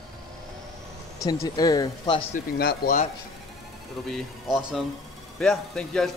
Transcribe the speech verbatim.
tinting or flash tipping that black. It'll be awesome. But yeah, thank you guys.